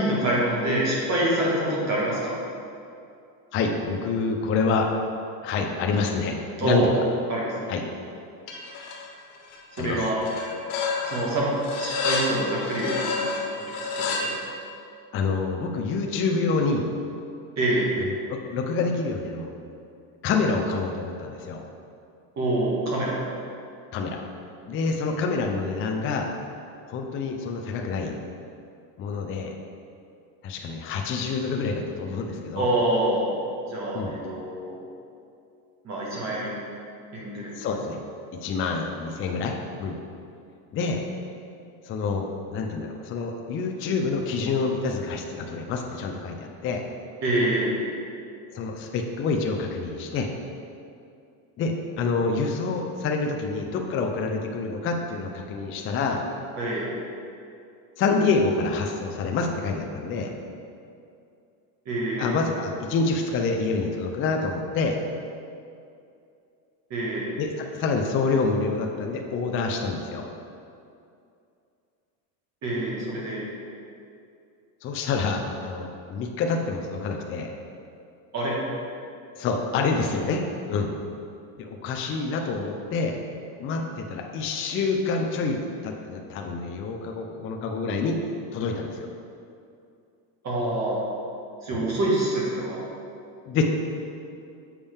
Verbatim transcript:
の買い物で失敗されたことってありますか？はい、僕、これは、はい、ありますね。おお、何度か。あります。はい、あります。それは、その、さ失敗とかもざっくりお聞かせください。あの、僕、YouTube 用に、ええ。あの、ろ録画できるように、あの、カメラを買おうと思ったんですよ。おお、カメラ。カメラ。で、そのカメラの値段が、ほんとにそんな高くないもので、確かね、はちじゅうドルぐらいだったと思うんですけど、ああ、じゃあ、うん、えっと、まあ、いちまん円円ぐらいそうですね。いちまんにせんぐらい？うん。で、その、何て言うんだろう、その YouTube の基準を満たす画質が撮れますってちゃんと書いてあって、ええ、そのスペックも一応確認して、で、あの、輸送される時にどっから送られてくるのかっていうのを確認したら、ええ、サンディエゴから発送されますって書いてあったんで、あ、まず、ええ、あ、いちにちふつかで家に届くなと思って、ええ、で、ささらに送料無料だったんでオーダーしたんですよ。ええ、それで、そうしたら、あの、みっか経っても届かなくて、あれ？そう、あれですよね。うん。で、おかしいなと思って、待ってたらいっしゅうかんちょい経ってた多分ね、ようかご、ここのかごぐらいに届いたんですよ。ああ、それ遅いっすね、それは。で